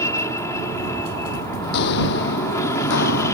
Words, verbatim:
(no speech)